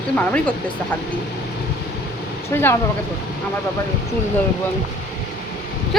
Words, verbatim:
তুই মারামারি করতে এসছে হাত দিয়ে। সরে যা, আমার বাবাকে ধর, আমার বাবার চুল ধরবো আমি।